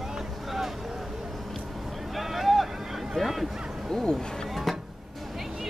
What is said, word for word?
Ooh. Thank you.